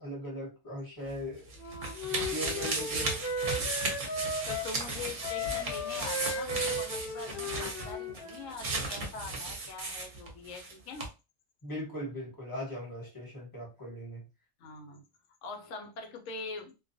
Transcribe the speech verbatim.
अलग-अलग शहर तो मुझे स्टेशन लेने आता ना, नहीं आता कैसा आना है क्या है जो भी है, ठीक है ना। बिल्कुल बिल्कुल आ जाऊंगा स्टेशन पे आपको लेने। हाँ और संपर्क पे